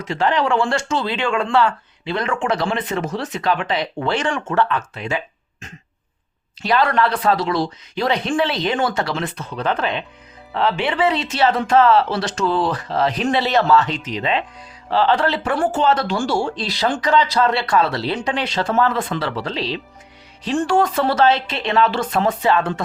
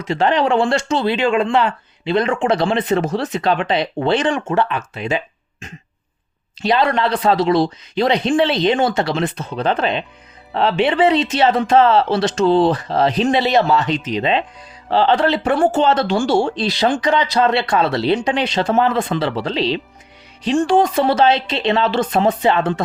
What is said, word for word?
ಮಾಡ್ತಿದ್ದಾರೆ. ಅವರ ಒಂದಷ್ಟು ವಿಡಿಯೋಗಳನ್ನು ನೀವೆಲ್ಲರೂ ಕೂಡ ಗಮನಿಸಿರಬಹುದು, ಸಿಕ್ಕಾಪಟ್ಟೆ ವೈರಲ್ ಕೂಡ ಆಗ್ತಾ ಇದೆ. ಯಾರು ನಾಗಸಾಧುಗಳು, ಇವರ ಹಿನ್ನೆಲೆ ಏನು ಅಂತ ಗಮನಿಸ್ತಾ ಹೋಗೋದಾದರೆ ಬೇರೆ ಬೇರೆ ರೀತಿಯಾದಂಥ ಒಂದಷ್ಟು ಹಿನ್ನೆಲೆಯ ಮಾಹಿತಿ ಇದೆ. ಅದರಲ್ಲಿ ಪ್ರಮುಖವಾದದ್ದೊಂದು, ಈ ಶಂಕರಾಚಾರ್ಯ ಕಾಲದಲ್ಲಿ ಎಂಟನೇ ಶತಮಾನದ ಸಂದರ್ಭದಲ್ಲಿ ಹಿಂದೂ ಸಮುದಾಯಕ್ಕೆ ಏನಾದರೂ ಸಮಸ್ಯೆ ಆದಂಥ